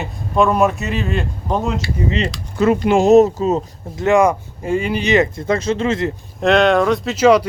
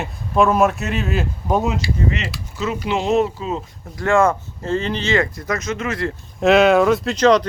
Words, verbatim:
пару маркерів і балончиків і крупну голку для ін'єкцій. Так що, друзі, розпечатую.